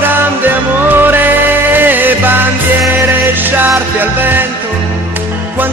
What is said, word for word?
grande amore, bandiere e sciarpe al vento.